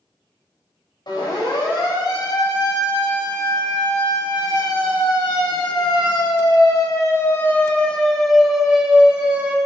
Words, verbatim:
(no speech)